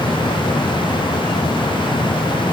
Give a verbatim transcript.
(no speech)